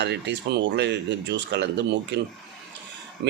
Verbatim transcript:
அரை டீஸ்பூன் உருளைக்கிழங்கு ஜூஸ் கலந்து மூக்கின்